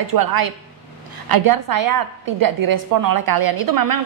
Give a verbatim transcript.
jual aib agar saya tidak direspon oleh kalian. Itu memang